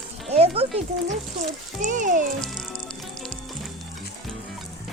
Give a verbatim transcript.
এগো কি তুমি সত্যি